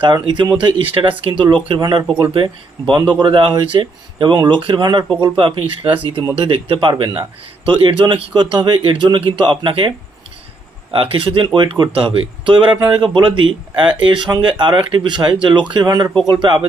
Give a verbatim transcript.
কারণ ইতিমধ্যে স্ট্যাটাস কিন্তু লক্ষ্মীর ভাণ্ডার প্রকল্পে বন্ধ করে দেওয়া হয়েছে এবং লক্ষ্মীর ভাণ্ডার প্রকল্পে আপনি স্ট্যাটাস ইতিমধ্যে দেখতে পারবেন না। তো এর জন্য কী করতে হবে, এর জন্য কিন্তু আপনাকে কিছুদিন ওয়েট করতে হবে। তো এবার আপনাদেরকে বলে দিই এর সঙ্গে আরও একটি বিষয় যে লক্ষ্মীর ভাণ্ডার প্রকল্পে আবেদন